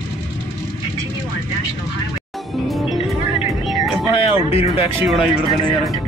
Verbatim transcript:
Continue on National Highway four hundred meters. Audi ਨੂੰ taxi ਬਣਾਈ ਫਿਰਦੇ ਨੇ ਯਾਰ।